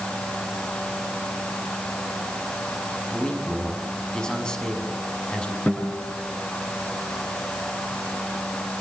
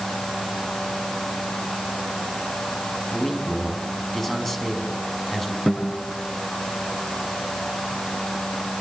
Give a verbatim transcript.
A weak ball is unstable as